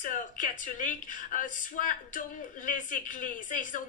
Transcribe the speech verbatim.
Catholiques, euh, soit dans les églises. Et ils ont